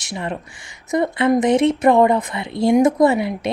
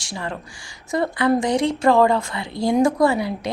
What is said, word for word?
ఇచ్చినారు. So I'm very proud of her. ఎందుకు అని అంటే